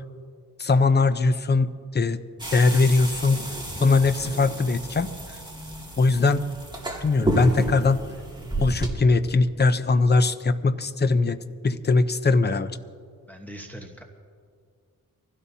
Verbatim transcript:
zaman harcıyorsun, de, değer veriyorsun. Bunların hepsi farklı bir etken. O yüzden bilmiyorum, ben tekrardan buluşup yine etkinlikler, anılar yapmak isterim, biriktirmek isterim beraber. Ben de isterim.